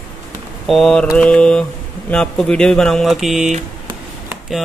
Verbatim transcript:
और मैं आपको वीडियो भी बनाऊंगा कि